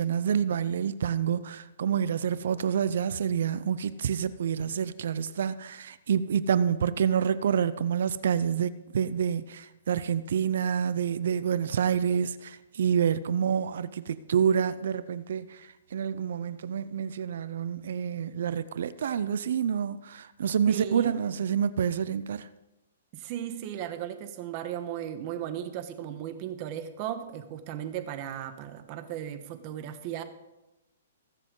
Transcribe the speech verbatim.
del baile del tango, como ir a hacer fotos allá, sería un hit si se pudiera hacer, claro está. Y, y también, ¿por qué no recorrer como las calles de, de, de, de Argentina, de, de Buenos Aires y ver como arquitectura? De repente, en algún momento me mencionaron eh, la Recoleta, algo así, no, no soy muy segura, Sí, no sé si me puedes orientar. sí, sí, La Recoleta es un barrio muy, muy bonito, así como muy pintoresco, eh, justamente para, para la parte de fotografía.